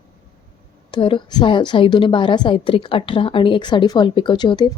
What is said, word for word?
तर सा साई दुने बारा, साई त्रिक अठरा आणि एक साडी फॉल पिकोचे होते.